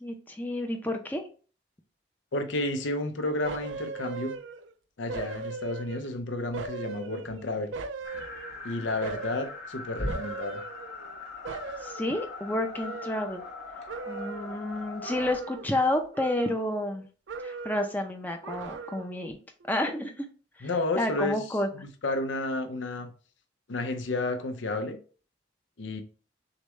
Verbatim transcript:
Qué chévere. ¿Y por qué? porque hice un programa de intercambio allá en Estados Unidos. Es un programa que se llama Work and Travel y la verdad, súper recomendado. Sí, Work and Travel. Mm, sí, lo he escuchado, pero, pero no sé, a mí me da como, como miedito. No, Me da solo como es cosa. buscar una, una, una agencia confiable y